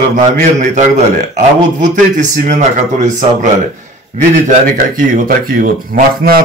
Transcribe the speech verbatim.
равномерно и так далее. А вот вот эти семена, которые собрали, видите, они какие вот такие вот мохнатые.